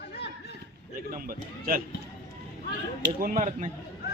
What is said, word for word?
एक नंबर. चल हे कोण मारत नाही.